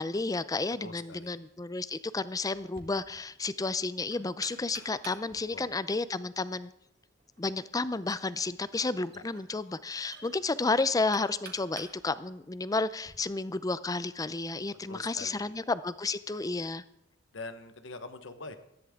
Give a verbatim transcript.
Kali ya, Kak, ya, Betul dengan sekali. dengan menulis itu karena saya merubah situasinya. Iya bagus juga sih, Kak, taman sini kan ada ya taman-taman banyak taman bahkan di sini, tapi saya belum pernah mencoba. Mungkin suatu hari saya harus mencoba itu, Kak, min minimal seminggu dua kali kali ya. Iya terima Betul kasih sekali. sarannya, Kak, bagus itu, iya. Dan ketika kamu coba